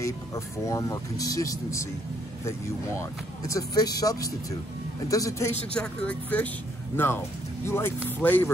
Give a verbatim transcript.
shape or form or consistency that you want. It's a fish substitute. And does it taste exactly like fish? No. You like flavor.